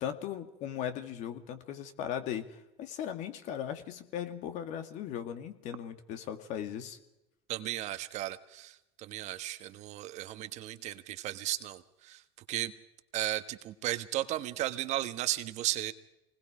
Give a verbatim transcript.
tanto com moeda de jogo, tanto com essas paradas aí. Mas, sinceramente, cara, eu acho que isso perde um pouco a graça do jogo. Eu nem entendo muito o pessoal que faz isso. Também acho, cara. Também acho. Eu, não, eu realmente não entendo quem faz isso, não. Porque, é, tipo, perde totalmente a adrenalina, assim, de você